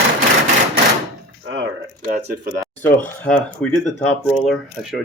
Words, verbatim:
All right, that's it for that. So uh, we did the top roller. I showed